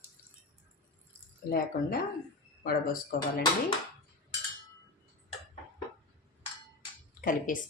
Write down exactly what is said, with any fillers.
లేకుండా వడబోసుకోవాలండి. కలిపేసి